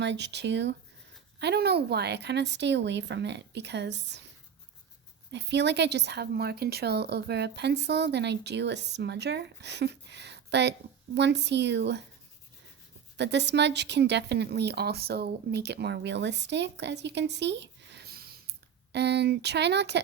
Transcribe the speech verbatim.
smudge too. I don't know why. I kind of stay away from it because I feel like I just have more control over a pencil than I do a smudger. But once you... But the smudge can definitely also make it more realistic, as you can see. And try not to